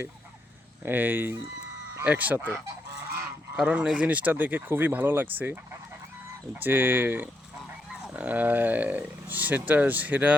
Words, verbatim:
এই একসাথে, কারণ এই জিনিসটা দেখে খুবই ভালো লাগছে যে সেটা সেটা